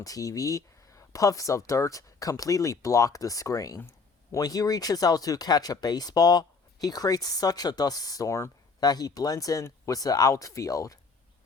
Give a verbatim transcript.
T V, puffs of dirt completely block the screen. When he reaches out to catch a baseball, he creates such a dust storm that he blends in with the outfield.